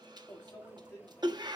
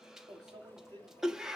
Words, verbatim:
Oh, someone didn't